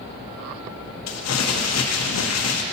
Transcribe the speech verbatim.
(no speech)